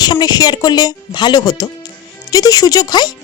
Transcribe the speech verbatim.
সামনে শেয়ার করলে ভালো হতো। যদি সুযোগ হয়